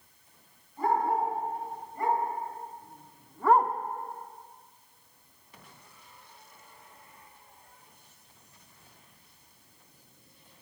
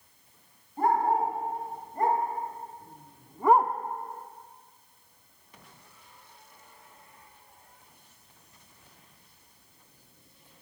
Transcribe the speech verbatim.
(no speech)